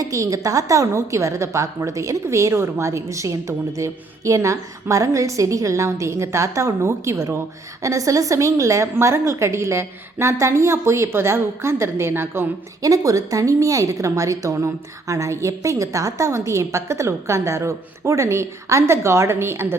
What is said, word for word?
எனக்கு எங்கள் தாத்தாவை நோக்கி வரதை பார்க்கும் பொழுது எனக்கு வேற ஒரு மாதிரி விஷயம் தோணுது. ஏன்னா மரங்கள் செடிகள்லாம் வந்து எங்கள் தாத்தாவை நோக்கி வரும். ஆனால் சில சமயங்களில் மரங்கள் கடியில் நான் தனியாக போய் எப்போ ஏதாவது உட்காந்துருந்தேனாக்கும் எனக்கு ஒரு தனிமையாக இருக்கிற மாதிரி தோணும். ஆனால் எப்போ எங்கள் தாத்தா வந்து என் பக்கத்தில் உட்கார்ந்தாரோ உடனே அந்த கார்டனே அந்த